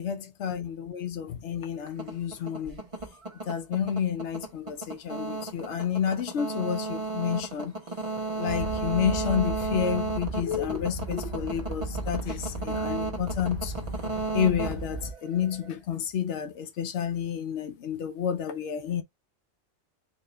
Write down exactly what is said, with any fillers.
ethical in the ways of earning and use money. It has been really a nice conversation with you. And in addition to what you've mentioned, like you mentioned the fair wages and respect for labors, that is uh, an important area that uh, need to be considered, especially in the, in the world that we are in.